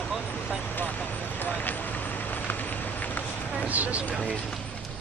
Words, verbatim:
This is crazy.